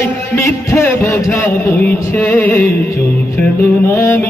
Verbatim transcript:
মিথ্যে বোঝা বইছে চোখ ফেলো না।